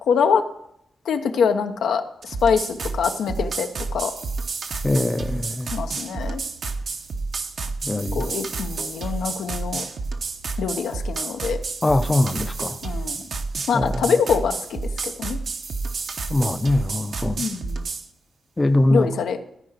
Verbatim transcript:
こだわってる時はなんかスパイスとか集めてみたりとかしますね。えー、こう い, うん、いろんな国の料理が好きなので。ああ、そうなんですか。うん、まあ食べる方が好きですけどね。まあね、あそう、うん、えどんな料理され